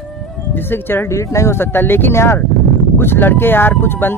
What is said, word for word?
जिससे कि channel delete नहीं हो सकता। लेकिन यार कुछ लड़के यार कुछ बंदे